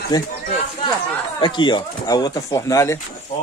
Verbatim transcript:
Né? Aqui, ó, a outra fornalha.